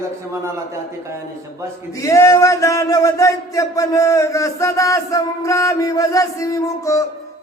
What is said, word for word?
लक्ष्मणाला त्या अतिकायाने शब्बास केली. देव दानव दैत्यपन सदा संग्रामी वजसी विमुख